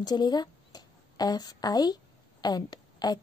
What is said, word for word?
चलेगा F I and